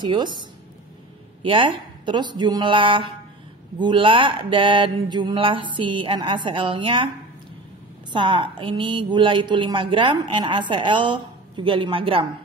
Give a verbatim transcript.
ya. Terus jumlah gula dan jumlah si N A C L-nya, ini gula itu lima gram, N A C L juga lima gram.